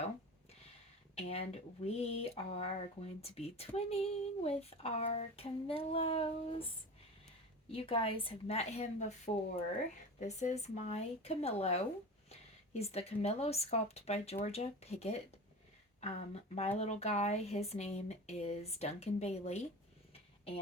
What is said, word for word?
And we are going to be twinning with our Camillos. You guys have met him before. This is my Camillo. He's the Camillo Sculpt by Georgia Pickett. Um, my little guy, his name is Duncan Bailey.